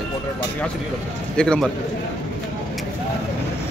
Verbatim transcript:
एक नंबर।